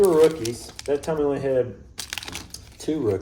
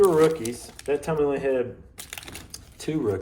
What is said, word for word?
Rookies. That time we only had two rookies.